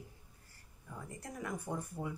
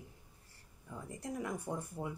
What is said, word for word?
O, dito na lang four fold